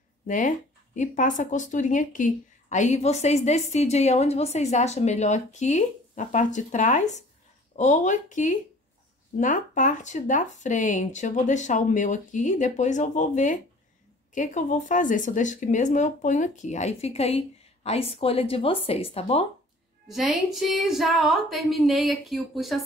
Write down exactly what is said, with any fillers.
né? E passa a costurinha aqui. Aí, vocês decidem aí aonde vocês acham melhor, aqui, na parte de trás, ou aqui na parte da frente. Eu vou deixar o meu aqui, depois eu vou ver o que que eu vou fazer. Se eu deixo aqui mesmo, eu ponho aqui. Aí, fica aí a escolha de vocês, tá bom? Gente, já, ó, terminei aqui o puxa